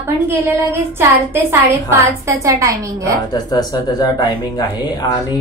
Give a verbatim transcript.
आपण गेलेला चार ते साडेपाच त्याचा टायमिंग आहे. तसं त्याचा टायमिंग आहे आणि